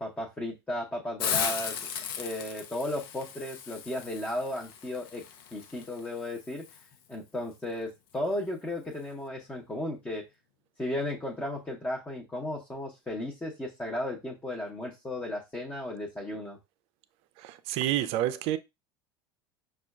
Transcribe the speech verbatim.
papas fritas, papas doradas, eh, todos los postres, los días de helado han sido exquisitos, debo decir. Entonces, todos yo creo que tenemos eso en común, que si bien encontramos que el trabajo es incómodo, somos felices y es sagrado el tiempo del almuerzo, de la cena o el desayuno. Sí, ¿sabes qué?